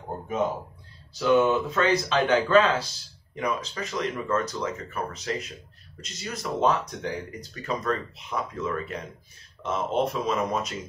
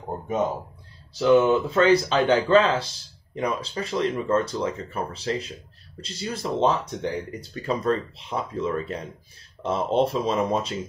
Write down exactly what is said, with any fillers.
or go. So the phrase "I digress," you know, especially in regard to like a conversation, which is used a lot today. It's become very popular again. Uh, often when I'm watching